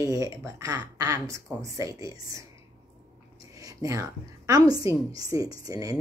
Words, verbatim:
but I, I'm going to say this. Now, I'm a senior citizen, and